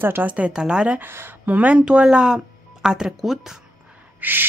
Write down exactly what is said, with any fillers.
această etalare, momentul ăla a trecut